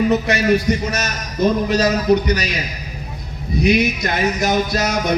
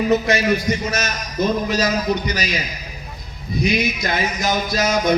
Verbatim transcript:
निवडणूक काही नुसती कोणा दोन उमेदवारांपुरती नाही आहे. ही चाळीसगावच्या